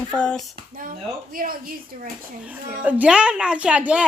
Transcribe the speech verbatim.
for us? No, nope. We don't use directions. No. Dad, not your dad.